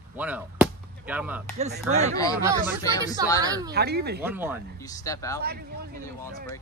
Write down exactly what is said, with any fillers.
one oh. Got him up. Get a straight. How do you even hit? one one. You step out and the wall's breaking.